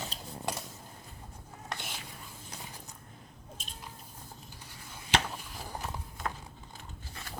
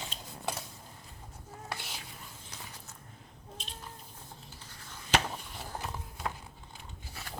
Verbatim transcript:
(no speech)